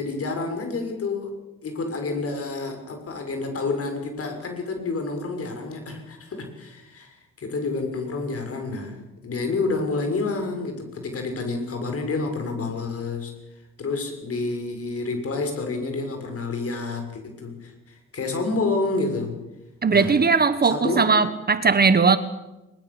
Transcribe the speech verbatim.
jadi jarang aja gitu ikut agenda apa agenda tahunan kita, kan kita juga nongkrong jarang ya. Kita juga nongkrong jarang. Nah dia ini udah mulai ngilang gitu, ketika ditanyain kabarnya dia nggak pernah balas, terus di reply storynya dia nggak pernah lihat gitu, kayak sombong gitu. Eh, berarti nah, dia emang fokus satu, sama pacarnya doang?